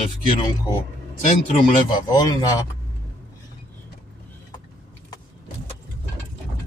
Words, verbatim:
w kierunku centrum, lewa wolna.